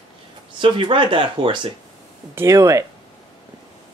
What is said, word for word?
Sophie, ride that horsey. Do it.